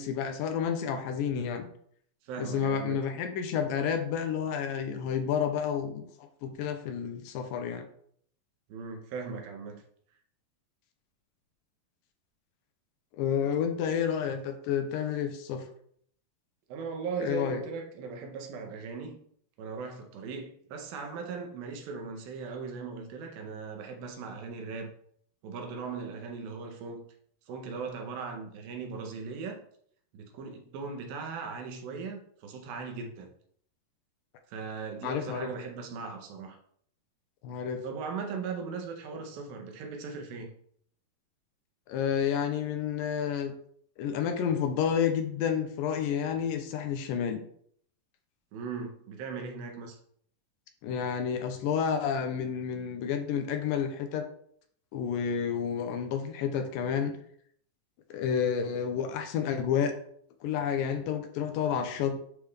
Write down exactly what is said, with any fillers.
رومانسي بقى، سواء رومانسي او حزيني يعني. بس فاهمك ما اه. ما بحبش ابقى راب بقى اللي هو هايبره بقى وخبط وكده في السفر يعني. امم فاهمك عامة. أه، وانت ايه رايك؟ انت بت- بتعمل ايه في السفر؟ انا والله ايه زي ما قلت رايك؟ لك انا بحب اسمع الاغاني وانا رايح في الطريق، بس عامه ماليش في الرومانسيه قوي زي ما قلت لك. انا بحب اسمع اغاني الراب، وبرضه نوع من الاغاني اللي هو الفونك. الفونك دوت عباره عن اغاني برازيليه، بتكون التون بتاعها عالي شويه فصوتها عالي جدا، فدي اكتر عارف حاجه عارف بحب اسمعها بصراحه. عارف. طب وعامه بقى بمناسبه حوار السفر، بتحب تسافر فين؟ أه يعني من أه الاماكن المفضله ليا جدا في رايي يعني الساحل الشمالي. امم بتعمل ايه هناك مثلا؟ يعني اصل هو من من بجد من اجمل الحتت و- وانضف الحتت كمان. أه واحسن اجواء، كل حاجه يعني. انت ممكن تروح تقعد على الشط،